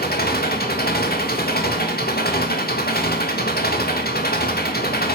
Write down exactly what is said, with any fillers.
(no speech)